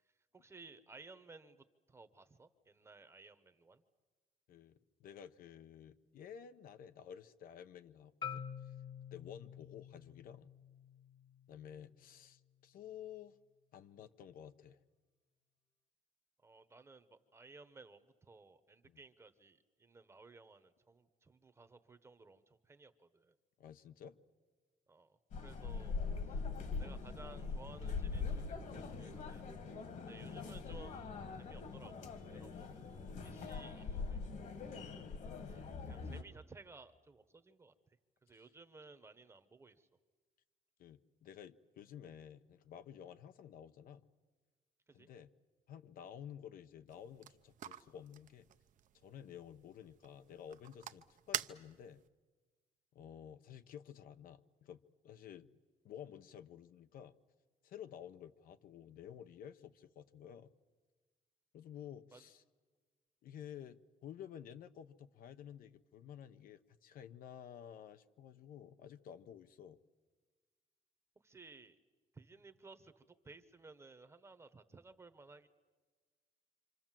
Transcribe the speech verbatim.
혹시 아이언맨부터 봤어? 옛날 아이언맨 일? 그 내가 그 옛날에 나 어렸을 때 아이언맨이 나왔거든. 그때 원 보고 가족이랑 그다음에 투 안 봤던 것 같아. 어, 나는 뭐 아이언맨 일부터 음. 엔드게임까지 있는 마블 영화는 정- 전부 가서 볼 정도로 엄청 팬이었거든. 아 진짜? 어, 그래서 내가 가장 좋아하는 시리즈는 엑스맨이었어. 근데 요즘은 좀 재미없더라고. 그런 거. 디씨 그냥 재미 자체가 좀 없어진 것 같아. 그래서 요즘은 많이는 안 보고 있어. 그 내가 요즘에 그러니까 마블 영화는 항상 나오잖아. 그지? 근데 한 나오는 거를 이제 나오는 것조차 볼 수가 없는 게 전의 내용을 모르니까 내가 어벤져스는 투까지 봤는데 어 사실 기억도 잘 안 나. 그러니까 사실 뭐가 뭔지 잘 모르니까 새로 나오는 걸 봐도 내용을 이해할 수 없을 것 같은 거야. 그래서 뭐 맞아. 이게 보려면 옛날 거부터 봐야 되는데 이게 볼 만한 이게 가치가 있나 싶어가지고 아직도 안 보고 있어. 혹시 디즈니 플러스 구독돼 있으면은 하나하나 다 찾아볼 만하긴